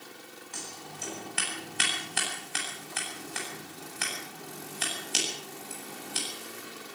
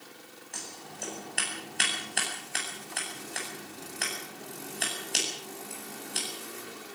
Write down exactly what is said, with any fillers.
(no speech)